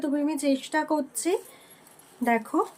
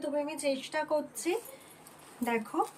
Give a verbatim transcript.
তবে আমি চেষ্টা করছি। দেখো